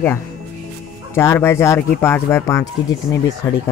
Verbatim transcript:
क्या चार बाय चार की, पाँच बाय पाँच की, जितनी भी खड़ी कर